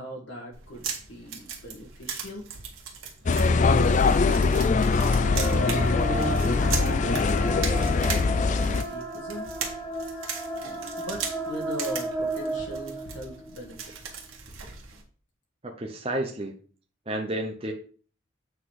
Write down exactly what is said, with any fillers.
how that could be beneficial. But with a potential health benefit. Uh, precisely. And then they